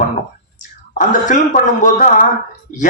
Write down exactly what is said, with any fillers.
பண்ணோம். அந்த ஃபில்ம் பண்ணும்போது தான்